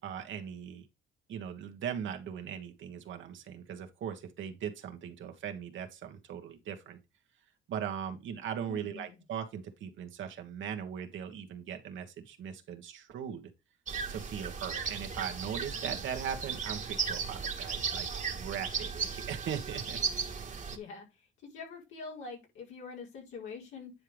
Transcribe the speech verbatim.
uh, any, you know, them not doing anything is what I'm saying. Because of course, if they did something to offend me, that's something totally different. But um, you know, I don't really like talking to people in such a manner where they'll even get the message misconstrued to feel hurt. And if I notice that that happened, I'm quick to apologize, like rapidly. Yeah. Did you ever feel like if you were in a situation